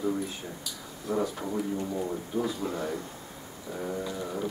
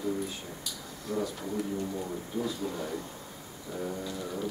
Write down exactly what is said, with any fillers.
родовища. Зараз погодні умови дозволяють